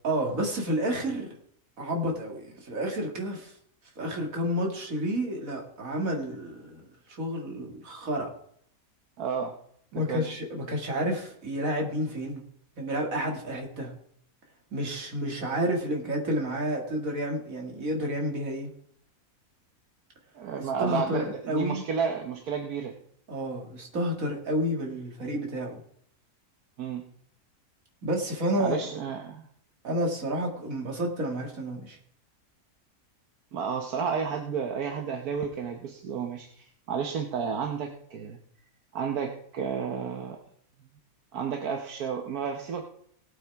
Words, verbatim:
اه بس في الاخر عبط قوي في الاخر كده، في, في اخر كام ماتش ليه لا عمل شغل خرا. اه ما بجد. كانش ما كانش عارف يلاعب مين فين، كان بيلعب اي حد في اي حته. مش مش عارف الامكانيات اللي معاه تقدر يعمل يعني يقدر يعمل بيها ايه. ما ما استهتر ب- دي قوي. مشكله مشكله كبيره. اه استهتر قوي بالفريق بتاعه. امم. بس فانا معلش آه، انا الصراحه انبسطت لما عرفت ان هو ماشي. ما هو الصراحه اي حد اي حد اهلاوي كان هيتبسط لو هو ماشي. معلش انت عندك عندك آه، عندك قفشه، ما سيبك